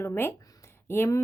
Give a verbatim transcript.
M